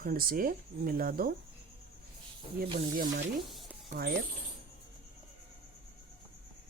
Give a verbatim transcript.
खंड से मिला दो। ये बन गई हमारी आयत।